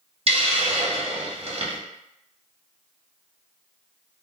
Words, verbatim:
(no speech)